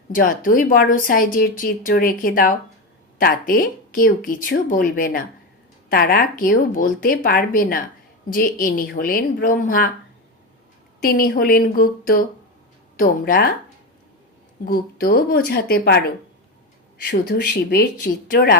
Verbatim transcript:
যতই বড় সাইজের চিত্র রেখে দাও, তাতে কেউ কিছু বলবে না। তারা কেউ বলতে পারবে না যে ইনি হলেন ব্রহ্মা, তিনি হলেন গুপ্ত। তোমরা গুপ্ত বোঝাতে পারো, শুধু শিবের চিত্র